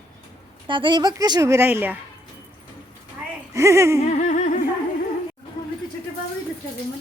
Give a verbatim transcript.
आता ही बघ कशी उभी राहिल्या.